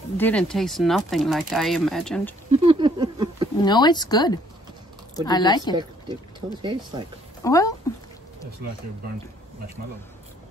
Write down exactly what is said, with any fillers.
Didn't taste nothing like I imagined. No, it's good. What did I you like expect it. it to taste like? Well, it's like a burnt marshmallow.